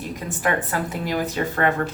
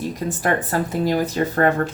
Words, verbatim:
you can start something new with your Forever